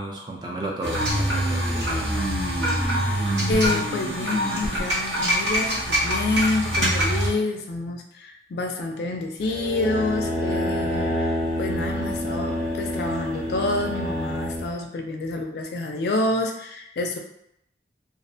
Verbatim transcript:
Contámelo todo. Eh, pues bien, mi familia, bien, estamos felices, estamos bastante bendecidos. eh, pues nada, hemos estado pues trabajando todos, mi mamá ha estado súper bien de salud, gracias a Dios. Eso